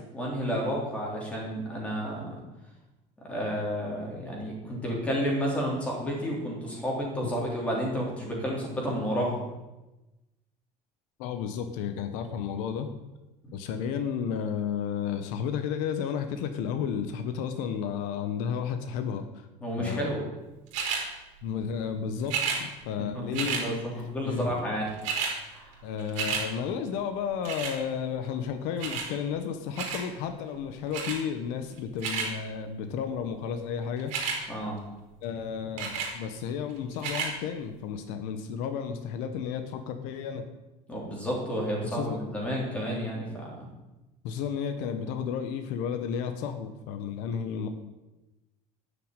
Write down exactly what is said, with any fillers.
وانهي العلاقة علشان انا آه يعني كنت بتكلم مثلا صاحبتي وكنت صحابي انت وصاحبتي، وبعدين انت ما كنتش بتكلم صاحبتها من وراها. اه بالظبط، هي كانت عارفه الموضوع ده. وثانيا آه، صاحبتها كده كده زي ما انا حكيت لك في الاول، صاحبتها اصلا عندها واحد صاحبها. هو مش حلو. م- بالظبط. فليه؟ بكل صراحة يعني. آه، مالناش دعوه بقى. آه، احنا مش هنقيم اشكال الناس، بس حتى حتى لو مش حلوه، في ناس بت- بترمرم وخلاص اي حاجه. اه. آه، بس هي مصاحبه واحد تاني، فمستح... من رابع المستحيلات ان هي تفكر فيا انا. هو بالظبط، وهي مصاحبة خصوصا من زمان كمان يعني ف خصوصا ان هي كانت بتاخد رايي في الولد اللي هي هتصاحبه، فمن انهي